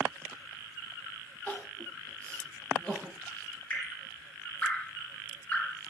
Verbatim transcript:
(no speech)